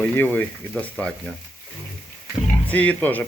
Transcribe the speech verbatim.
Поїли і достатньо. Ці теж